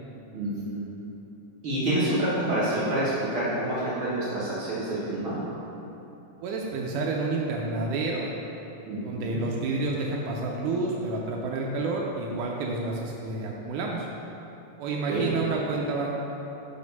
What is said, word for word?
Ujú. ¿Y tienes otra comparación para explicar cómo afectan nuestras acciones el clima? Puedes pensar en un invernadero, donde Ujú. los vidrios dejan pasar luz, pero atrapan el calor, igual que los gases que acumulamos. O imagina Ok. una cuenta